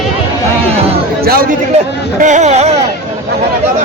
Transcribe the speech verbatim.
जाऊ दे तिकडे.